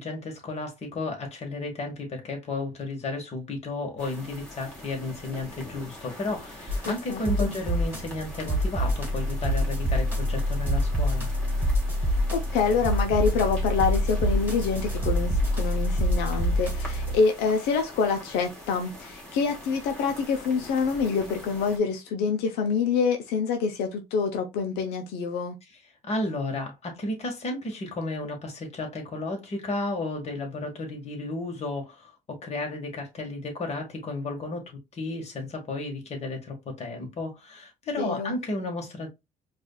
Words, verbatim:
Agente scolastico accelera i tempi perché può autorizzare subito o indirizzarti all'insegnante giusto, però anche coinvolgere un insegnante motivato può aiutare a radicare il progetto nella scuola. Ok, allora magari provo a parlare sia con il dirigente che con un, con un insegnante. E eh, se la scuola accetta, che attività pratiche funzionano meglio per coinvolgere studenti e famiglie senza che sia tutto troppo impegnativo? Allora, attività semplici come una passeggiata ecologica o dei laboratori di riuso o creare dei cartelli decorati coinvolgono tutti senza poi richiedere troppo tempo, però Vero? anche una mostra